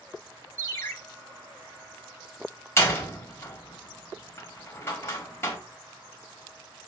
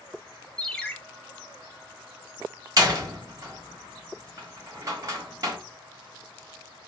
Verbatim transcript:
(no speech)